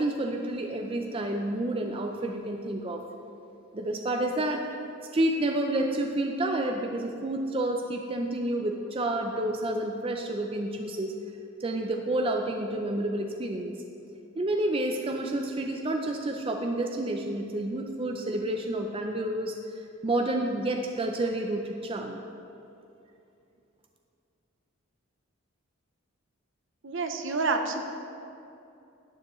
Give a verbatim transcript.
for literally every style, mood, and outfit you can think of. The best part is that street never lets you feel tired because the food stalls keep tempting you with chaat, dosas, and fresh sugarcane juices, turning the whole outing into a memorable experience. In many ways, Commercial Street is not just a shopping destination, it's a youthful celebration of Bangalore's modern yet culturally rooted charm. Yes, you're absolutely